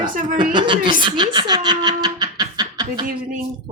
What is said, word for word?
Sa Marines, Lisa. Good evening po.